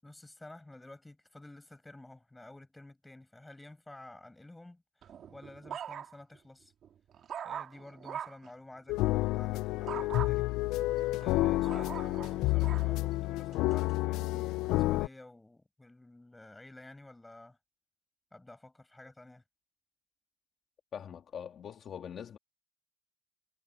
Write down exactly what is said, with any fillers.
نص السنة احنا دلوقتي فاضل لسه ترم اهو، احنا أول الترم التاني، فهل ينفع أنقلهم ولا لازم استنى السنة تخلص؟ آه، دي برضو مثلا معلومة عايزك لو انت عندك معلومات تقولها لي. آه، سؤال كده برضو بصراحة برضو لازم أبقى عارفه، يعني مناسبة ليا و- والعيلة يعني، ولا أبدأ أفكر في حاجة تانية؟ فاهمك. اه بص، هو بالنسبه